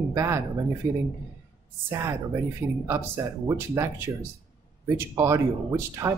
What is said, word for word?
bad, or when you're feeling sad, or when you're feeling upset, which lectures, which audio, which type